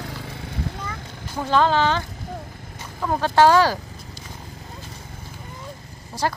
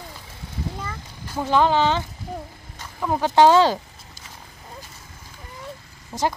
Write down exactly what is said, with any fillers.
Một lọ là có một bát tơ.